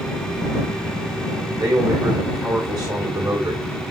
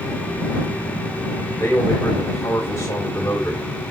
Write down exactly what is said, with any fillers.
They only heard the powerful song of the motor.